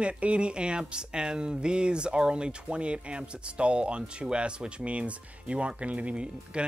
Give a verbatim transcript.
at eighty amps, and these are only twenty-eight amps at stall on two S, which means you aren't going to be going